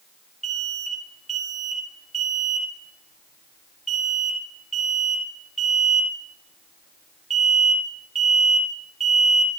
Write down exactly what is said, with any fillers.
(no speech)